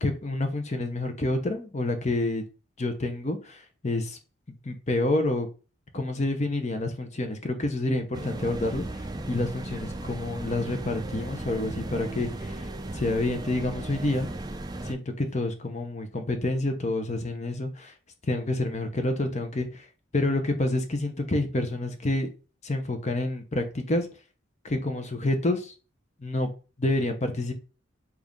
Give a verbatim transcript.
que una función es mejor que otra o la que yo tengo es m- peor o cómo se definirían las funciones. Creo que eso sería importante abordarlo y las funciones, cómo las repartimos o algo así para que sea evidente, digamos, hoy día. Siento que todo es como muy competencia, todos hacen eso, tengo que ser mejor que el otro, tengo que... Pero lo que pasa es que siento que hay personas que se enfocan en prácticas que como sujetos no deberían participar